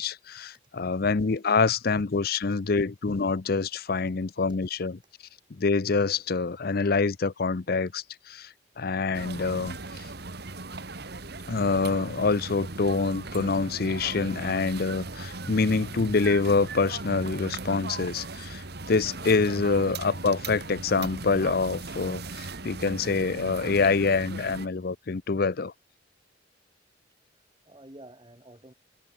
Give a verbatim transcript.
Uh, when we ask them questions, they do not just find information, they just uh, analyze the context and uh, uh, also tone, pronunciation, and uh, meaning to deliver personal responses. This is uh, a perfect example of, uh, we can say, uh, A I and M L working together.